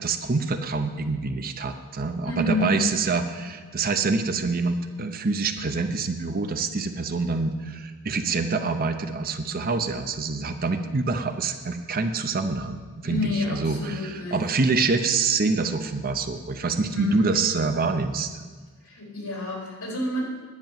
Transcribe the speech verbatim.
das Grundvertrauen irgendwie nicht hat. Aber mhm. dabei ist es ja, das heißt ja nicht, dass wenn jemand physisch präsent ist im Büro, dass diese Person dann effizienter arbeitet als von zu Hause aus. Also es hat damit überhaupt keinen Zusammenhang, finde ich. Also, aber viele Chefs sehen das offenbar so. Ich weiß nicht, wie du das äh, wahrnimmst. Ja, also man